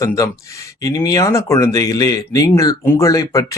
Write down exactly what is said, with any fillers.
வசந்தம். இனிமையான குழந்தைகளே, நீங்கள் உங்களை பற்றி